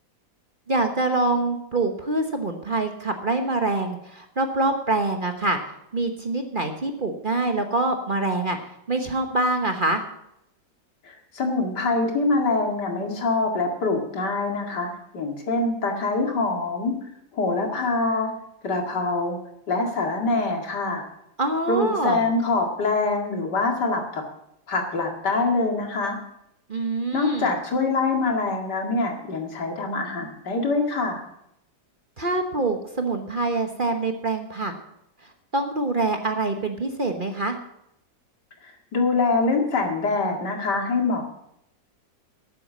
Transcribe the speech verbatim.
อยากจะลองปลูกพืชสมุนไพรขับไล่แมลงรอบๆแปลงอะค่ะมีชนิดไหนที่ปลูกง่ายแล้วก็แมลงอะไม่ชอบบ้างอะคะสมุนไพรที่แมลงเนี่ยไม่ชอบและปลูกง่ายนะคะอย่างเช่นตะไคร้หอมโหระพากระเพราและสะระแหน่ค่ะอ๋ปลูกแซอมขอบแปลงหรือว่าสลับกับผักหลักได้เลยนะคะอืนอกจากมช่วยไล่แมลงแล้วเนี่ยยังใช้ทำอาหารได้ด้วยค่ะ ถ้าปลูกสมุนไพรอะแซมในแปลงผักต้องดูแลอะไรเป็นพิเศษไหมคะดูแลเรื่องแสงแดดนะคะให้เหมาะ